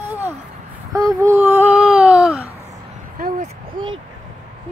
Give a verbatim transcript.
Oh, oh, that was quick.